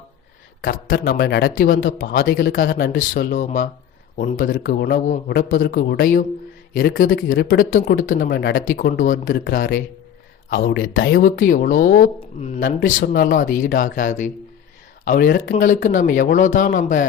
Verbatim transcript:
கர்த்தர் நம்மை நடத்தி வந்த பாதைகளுக்காக நன்றி சொல்லுவோமா? உண்பதற்கு உணவும் உடுப்பதற்கு உடையும் இருக்கிறதுக்கு இருப்பிடத்தும் கொடுத்து நம்மளை நடத்தி கொண்டு வந்திருக்கிறாரே, அவருடைய தயவுக்கு எவ்வளோ நன்றி சொன்னாலும் அது ஈடாகாது. அவருடைய இரக்கங்களுக்கு நம்ம எவ்வளோதான் நம்ம